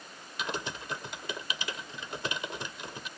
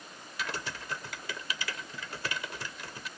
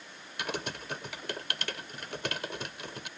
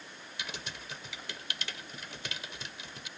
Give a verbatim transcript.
(no speech)